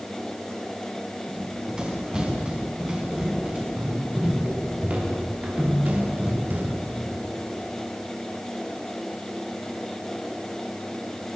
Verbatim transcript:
(no speech)